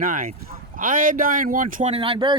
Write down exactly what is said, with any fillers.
nine. Iodine one twenty-nine. Very